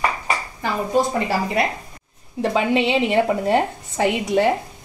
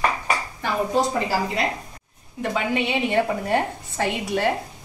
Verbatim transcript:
நான் உங்களுக்கு டோஸ்ட் பண்ணி காமிக்கிறேன். இந்த பண்ணையே நீங்கள் என்ன பண்ணுங்கள், சைடில்